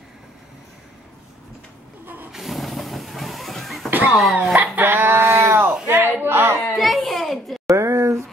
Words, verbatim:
Oh, no. That was, dang it. Where is